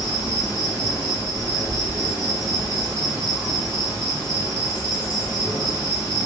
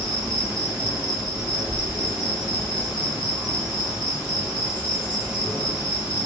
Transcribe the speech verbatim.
(no speech)